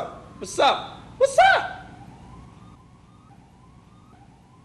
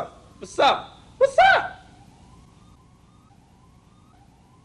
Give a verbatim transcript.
What's up? What's up?